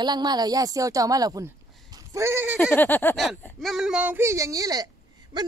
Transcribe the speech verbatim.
กำลังมาแล้วย่าเซียวเจ้ามาแล้วพุ่นนั่นมันมันมองพี่อย่างนี้แหละมัน